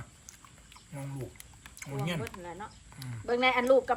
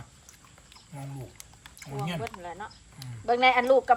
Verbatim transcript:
มองลูกมองเงี้ยเบิ่งในอันลูกกับ